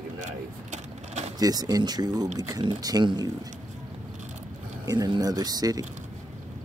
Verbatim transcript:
This entry will be continued in another city.